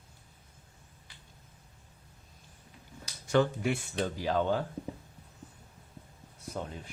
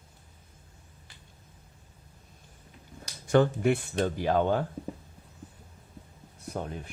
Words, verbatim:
So this will be our solution.